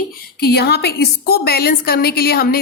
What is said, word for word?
कि यहाँ पे इसको बैलेंस करने के लिए हमने